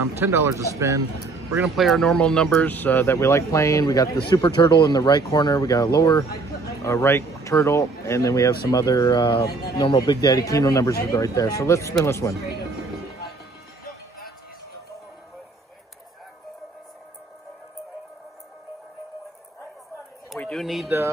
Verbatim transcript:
Um, ten dollars a spin. We're gonna play our normal numbers uh, that we like playing. We got the super turtle in the right corner. We got a lower uh, right turtle, and then we have some other uh, normal Big Daddy Keno numbers right there. So let's spin, let's win. We do need uh